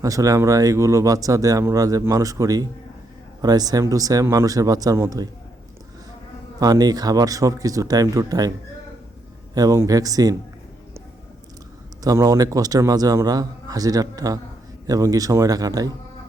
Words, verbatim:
আসলে আমরা এইগুলো বাচ্চাদের আমরা যে মানুষ করি প্রায় সেম টু সেম মানুষের বাচ্চার মতোই, পানি খাবার সব কিছু টাইম টু টাইম এবং ভ্যাকসিন। তো আমরা অনেক কষ্টের মাঝে আমরা হাসি ঠাট্টা এবং কি সময়টা কাটাই।